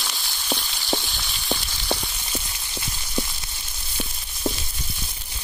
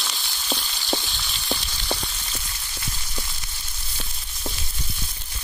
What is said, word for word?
(no speech)